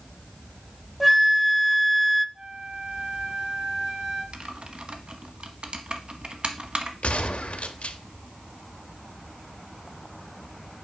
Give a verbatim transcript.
(no speech)